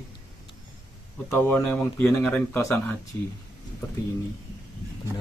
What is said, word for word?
utawa nang wong biyen ngarani tosan aji seperti ini.